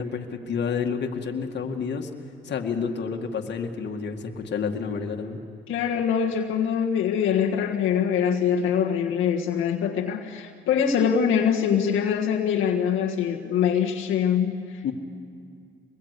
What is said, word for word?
en perspectiva de lo que escuchan en Estados Unidos, sabiendo todo lo que pasa en el estilo musical que se escucha en Latinoamérica también. Claro, no, yo cuando vi- vivía en el extranjero era así re horrible irse a una discoteca, porque solo ponían así músicas de hace mil años, así mainstream.